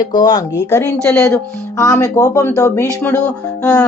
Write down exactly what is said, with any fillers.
అంగీకరించలేదు. ఆమె కోపంతో భీష్ముడు